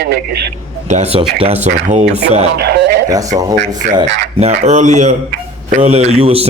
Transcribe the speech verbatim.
niggas. That's a that's a whole fact. That's a whole fact. Now earlier, earlier you were saying